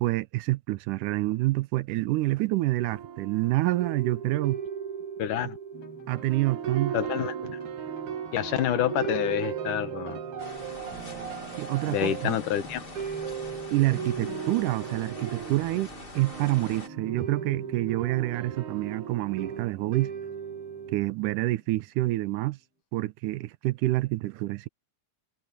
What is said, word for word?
fue esa explosión. El Renacimiento fue el, el epítome del arte. Nada, yo creo, claro, ha tenido tan... Totalmente. Y allá en Europa te debes estar dedicando todo el tiempo. Y la arquitectura, o sea, la arquitectura ahí es para morirse. Yo creo que, que yo voy a agregar eso también como a mi lista de hobbies, que es ver edificios y demás, porque es que aquí la arquitectura es